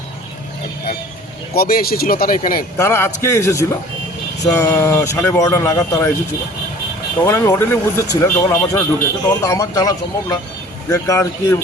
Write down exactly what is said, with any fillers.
কবে এসেছিল তারা এখানে? তারা আজকে এসেছিল, সাড়ে বারোটা নাগাদ তারা এসেছিল। তখন আমি হোটেলে উপস্থিত ছিলাম, তখন আমার সাথে ঢুকেছে, তখন তো আমার জানা সম্ভব না যে কার কি